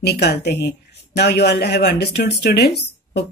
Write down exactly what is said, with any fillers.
निकालते हैं। Now you all have understood students.